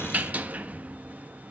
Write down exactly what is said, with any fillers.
(no speech)